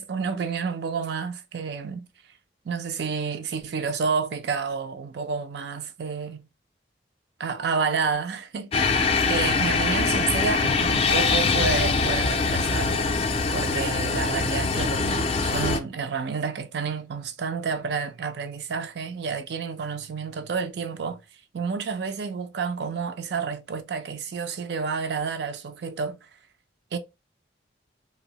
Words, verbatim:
una opinión un poco más, eh, no sé si, si filosófica o un poco más eh, a- avalada. Eh, mi opinión sincera, un poco fuera de la escuela para empezar, porque la realidad es que son herramientas que están en constante apre- aprendizaje y adquieren conocimiento todo el tiempo y muchas veces buscan como esa respuesta que sí o sí le va a agradar al sujeto.